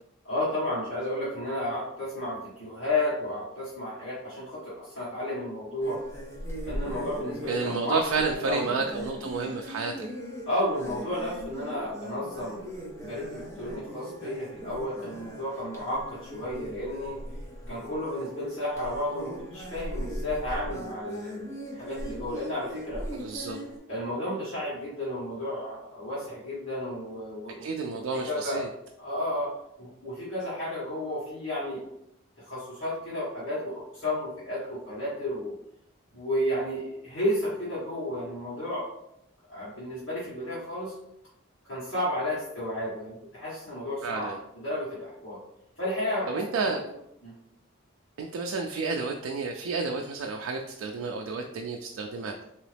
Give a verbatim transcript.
آه طبعًا، مش عايز أقول لك إن أنا قعدت أسمع فيديوهات وقعدت أسمع حاجات عشان خاطر أصلًا أتعلّم الموضوع، لإن الموضوع بالنسبة لي كان كان الموضوع فعلًا معقّد فارق أوي. معاك أو نقطة مهمة في حياتك. آه، والموضوع نَفْسه إن أنا أنظّم بريد إلكتروني خاص بيّا في الأول، كان الموضوع كان معقّد شوية، لإني كان كُلّه بالنسبة لي سايح على بعضه وما كنتش فاهم إزاي أتعامل مع ال الحاجات اللي جوّه، لإن على فكرة بالضبط. الموضوع متشعِّب جدًا والموضوع واسع جدًا و و أكيد الموضوع وفي مش كذا بسيط. آه، آه، و وفي كذا حاجة جوّه وفي يعني تخصُّصات كده وحاجات وأقسام وفئات وفلاتر و ويعني هيصة كده جوّه، يعني الموضوع ع بالنسبة لي في البداية خالص كان صعب عليّا استيعابه، يعني كنت حاسس إن الموضوع صعب فعلًا. لدرجة الإحباط، فالحقيقة طب أنت استخدمت إمم. أنت مثلًا في أدوات تانية في أدوات مثلًا أو حاجة بتستخدمها أو أدوات تانية بتستخدمها